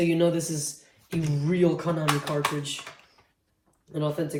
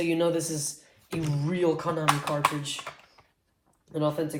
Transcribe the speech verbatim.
So you know this is a real Konami cartridge, an authentic